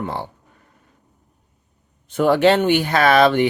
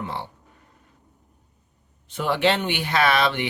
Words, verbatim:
normal. So again, we have the